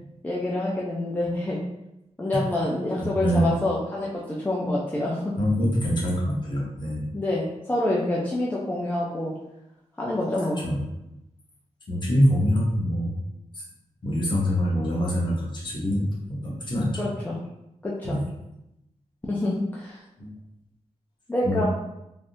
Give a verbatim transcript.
얘기를 하게 됐는데 언제 한번 약속을 잡아서 가는 것도 좋은 것 같아요. 어, 그것도 괜찮은 것 같아요. 네. 네, 서로 이렇게 취미도 공유하고 하는 거죠, 뭐. 그쵸. 뭐 취미 공유하고 뭐, 뭐 일상생활, 뭐 여가생활 같이 즐기는 것도 나쁘진 않죠. 그렇죠. 그쵸. 네. 네, 그럼 음,